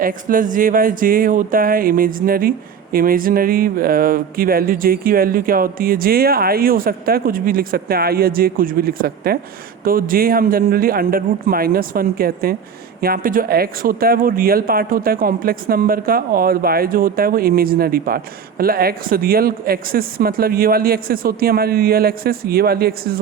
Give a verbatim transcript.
X plus जे Y, जे होता है imaginary, imaginary की वैल्यू, जे की वैल्यू क्या होती है, जे या आई हो सकता है, कुछ भी लिख सकते हैं, आई या जे कुछ भी लिख सकते हैं। तो जे हम generally under root minus one कहते हैं। यहाँ पे जो x होता है वो रियल पार्ट होता है कॉम्प्लेक्स नंबर का, और y जो होता है वो इमेजिनरी पार्ट। मतलब x रियल एक्सिस, मतलब ये वाली एक्सिस होती है हमारी रियल एक्सिस, ये वाली एक्सिस